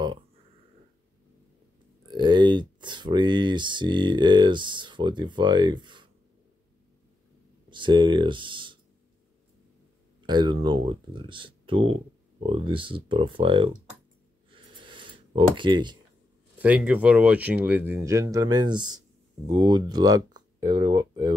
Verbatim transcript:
eight three C S forty-five series. I don't know what it is. Two, or this is profile. Okay. Thank you for watching, ladies and gentlemen. Good luck, everyone.